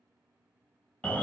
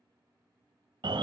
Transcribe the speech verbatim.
(no speech)